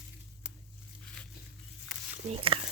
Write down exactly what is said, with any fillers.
นี่ค่ะ